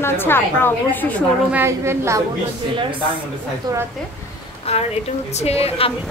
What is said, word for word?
আপনারা অবশ্যই শোরুমে আসবেন লাবণ্য জুয়েলার্স উত্তরাতে। আর এটা হচ্ছে